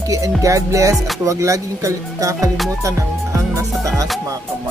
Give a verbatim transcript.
and God bless at huwag laging kakalimutan ang, ang nasa taas mga kamay.